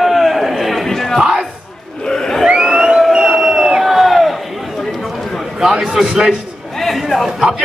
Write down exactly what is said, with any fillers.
Was? Gar nicht so schlecht. Habt ihr